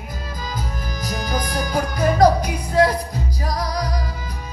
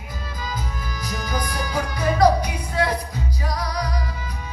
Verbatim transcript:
Yo no sé por qué no quise escuchar.